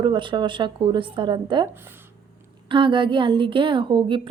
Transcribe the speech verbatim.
ವರ್ಷ ವರ್ಷ ಕೂರಿಸ್ತಾರಂತೆ. ಹಾಗಾಗಿ ಅಲ್ಲಿಗೆ ಹೋಗಿ